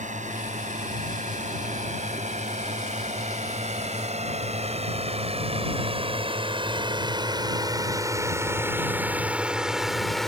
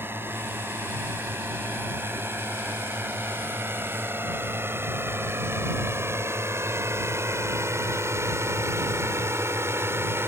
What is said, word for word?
(no speech)